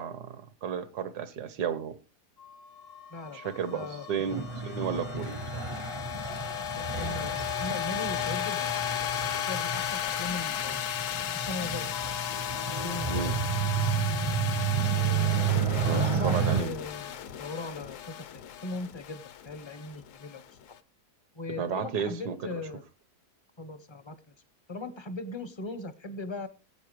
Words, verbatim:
آه، قارة قارة آسيا، آسيوي هو. لا لا مش فاكر بقى آه، الصين صيني ولا كوري. ال- الفيلم الأجنبي اللي بجد يعتبر من أحسن الأفلام ال- السنة اللي فاتت الفيلم ده. مم. لا دوروا اتفرج عليه. عليه دوروا على كذا حاجة، فيلم ممتع جدا، خيال علمي جميل أوي الصراحة. يبقى وطالما ابعت أنت لي اسمه حبيت كده آه، اشوفه. خلاص أنا هبعت لك اسمه. طالما أنت حبيت جيم اوف ثرونز هتحب بقى